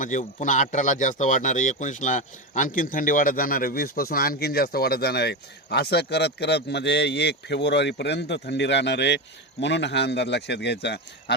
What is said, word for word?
म्हणजे पुन्हा अठराला जास्त वाढणार आहे, एकोणीसला आणखीन थंडी वाढत जाणार आहे, वीसपासून आणखीन जास्त वाढत जाणार आहे. असं करत करत म्हणजे एक फेब्रुवारीपर्यंत थंडी राहणार आहे, म्हणून हा अंदाज लक्षात घ्यायचा.